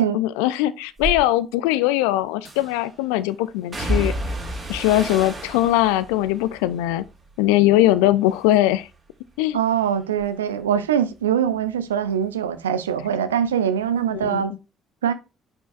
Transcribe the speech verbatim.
没有，我不会游泳，我是根本上根本就不可能去说什么冲浪啊，根本就不可能，我连游泳都不会。哦，对对对，我是游泳，我也是学了很久才学会的，但是也没有那么的专